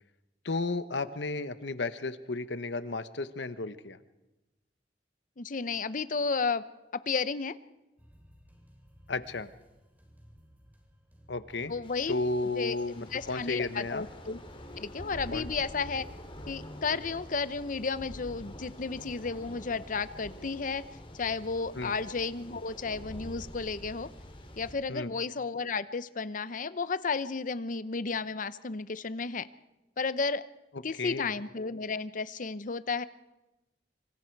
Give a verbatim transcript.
तो आपने अपनी बैचलर्स पूरी करने के बाद मास्टर्स में एनरोल किया? जी, नहीं, अभी तो अ, अपीयरिंग है। अच्छा, ओके। तो वही तो मुझे मतलब इंटरेस्ट आने कौन-से ईयर लगा में हैं था आप? उसको लेके और अभी कौन भी ऐसा है कि कर रही हूँ कर रही हूँ मीडिया में जो जितनी भी चीज़ें वो मुझे अट्रैक्ट करती है, चाहे वो हुँ, आरजेइंग हो, चाहे वो न्यूज़ को लेके हो या फिर अगर हुँ, वॉइस ओवर आर्टिस्ट बनना है, बहुत सारी चीज़ें मी मीडिया में, मास कम्युनिकेशन में है। पर अगर ओके। किसी टाइम पे मेरा इंटरेस्ट चेंज होता है